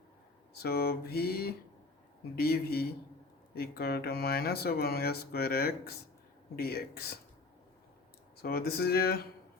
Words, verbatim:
So v dv equal to minus of omega square x dx. So this is a